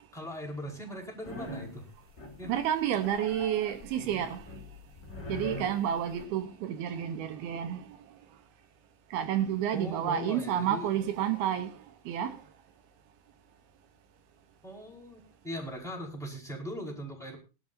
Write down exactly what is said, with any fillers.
Kalau air bersih mereka dari mana itu? Ya. Mereka ambil dari sisir. Jadi kadang bawa gitu berjergen-jergen. Kadang juga oh, dibawain bawa sama itu. Polisi pantai, ya. Oh, iya mereka harus ke pesisir dulu gitu untuk air